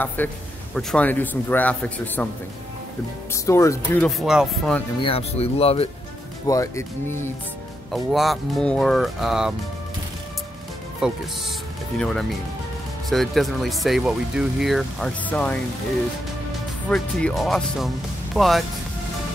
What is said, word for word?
graphic or trying to do some graphics or something. The store is beautiful out front and we absolutely love it, but it needs a lot more um, focus, if you know what I mean. So it doesn't really say what we do here. Our sign is pretty awesome, but